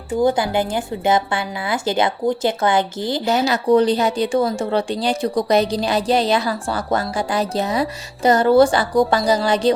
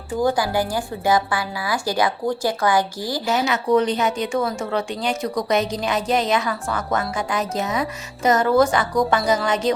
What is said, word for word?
Itu tandanya sudah panas, jadi aku cek lagi dan aku lihat itu untuk rotinya cukup kayak gini aja ya, langsung aku angkat aja. Terus aku panggang lagi